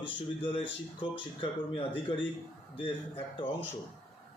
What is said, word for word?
বিশ্ববিদ্যালয়ের শিক্ষক শিক্ষাকর্মী আধিকারিকদের একটা অংশ